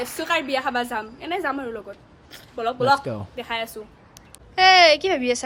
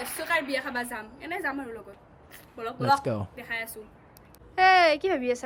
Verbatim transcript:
সুকাৰ বিয়া খাবা যাম এনে যাম আৰু লগত বলক বলক দেখাই আছো এই কি ভাবি আছা